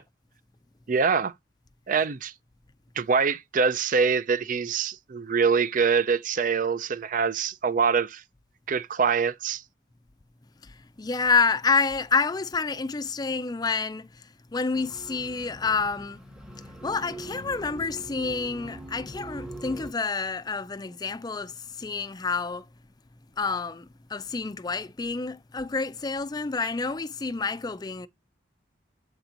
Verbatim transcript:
Yeah. And Dwight does say that he's really good at sales and has a lot of good clients. Yeah, I I always find it interesting when when we see um well, I can't remember seeing I can't re- think of a of an example of seeing how um of seeing Dwight being a great salesman, but I know we see Michael being